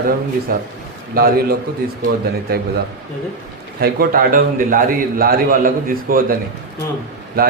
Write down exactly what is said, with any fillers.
order ఉంది sir లారీలకు తీసుకోవద్దని high court order ఉంది లారీ లారీ వాళ్ళకు తీసుకోవద్దని